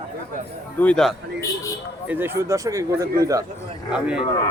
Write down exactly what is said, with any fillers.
দুই দাঁত। এই যে সুদর্শক এই গরুটা দুই দাঁত। আমি